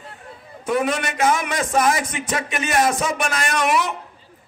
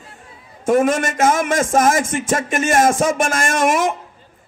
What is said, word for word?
तो उन्होंने कहा मैं सहायक शिक्षक के लिए ऐसा बनाया हूं